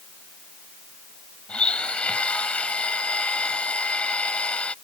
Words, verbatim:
(no speech)